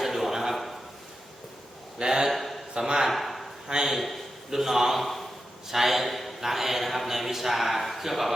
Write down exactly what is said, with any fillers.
สะดวกนะครับและสามารถให้รุ่นน้องใช้ล้างแอร์นะครับในวิชาเครื่องปรับ